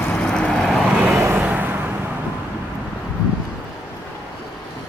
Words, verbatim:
(no speech)